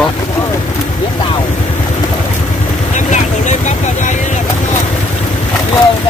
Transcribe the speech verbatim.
Biết đào. Em làm đồ lên bắp vào cho anh là bắp